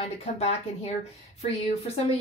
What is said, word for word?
to come back in here for you. For some of you,